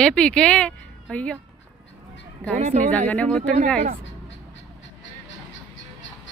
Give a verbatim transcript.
ఏ పీకే అయ్యో గాయస్ నిజంగానే పోతుంది గాయస్.